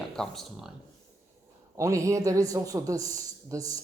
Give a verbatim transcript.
comes to mind. Only here there is also this, this